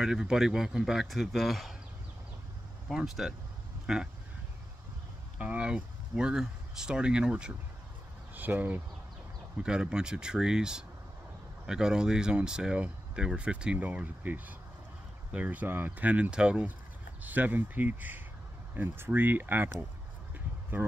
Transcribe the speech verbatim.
All right, everybody, welcome back to the farmstead. uh, we're starting an orchard, so we got a bunch of trees. I got all these on sale. They were fifteen dollars a piece. There's uh, ten in total, seven peach and three apple.